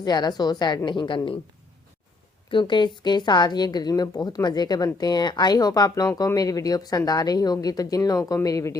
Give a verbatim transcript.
ज़्यादा sauce add नहीं करनी, क्योंकि इसके साथ ये ग्रिल में बहुत मज़े के बनते हैं। आई होप आप लोगों को मेरी वीडियो पसंद आ रही होगी। तो जिन लोगों को मेरी वीडियो